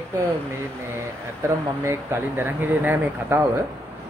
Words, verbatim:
මේ මේ ඇත්තටම මම මේ කලින් දැනන් හිටියේ නෑ මේ කතාව.